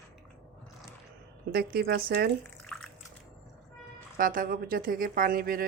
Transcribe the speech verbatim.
দেখতেই পাচ্ছেন পাতাকপিটা থেকে পানি বের